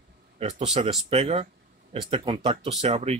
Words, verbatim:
Esto se despega, este contacto se abre